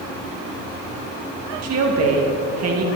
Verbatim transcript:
Actually obey. Can you